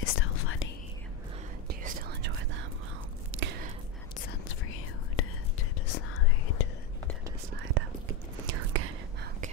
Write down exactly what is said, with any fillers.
still funny? Do you still enjoy them? Well, that's, that's for you to, to decide. To, to decide. Okay. Okay.